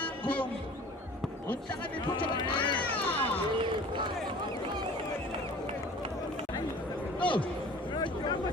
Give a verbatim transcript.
공 어디다가 밀포처럼 아! 어!